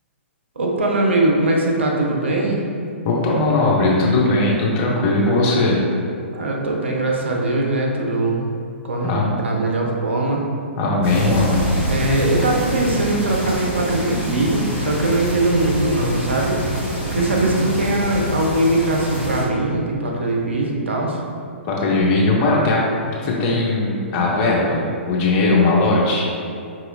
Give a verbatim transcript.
Opa, meu amigo, como é que você tá? Tudo bem? Opa, meu nobre, tudo bem? Tudo tranquilo e com você? Ah, eu tô bem, graças a Deus, né? Tudo correndo Ah, da melhor forma. amém. É, eu tava pensando em trocar minha placa de vídeo, só que eu não entendo muito não, sabe? Queria saber se tu tem a- alguma indicação pra mim de placa de vídeo e tal. Placa de vídeo, mano, tem a- você tem a verba, o dinheiro, o malote?